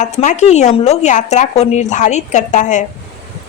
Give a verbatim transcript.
आत्मा की यमलोक यात्रा को निर्धारित करता है।